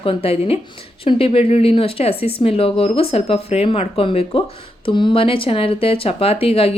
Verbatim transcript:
ಹಾಕ್ಕೊತಾ ಇದ್ದೀನಿ. ಶುಂಠಿ ಬೆಳ್ಳುಳ್ಳಿನೂ ಅಷ್ಟೇ ಹಸಿ ಸ್ಮೆಲ್ ಹೋಗೋವರೆಗೂ ಸ್ವಲ್ಪ ಫ್ರೈ ಮಾಡ್ಕೊಬೇಕು. ತುಂಬಾ ಚೆನ್ನಾಗಿರುತ್ತೆ. ಚಪಾತಿಗಾಗಿ